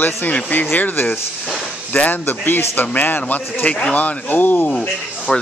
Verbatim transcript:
Listening, if you hear this, Dan the Beast, the man, wants to take you on. Ooh, for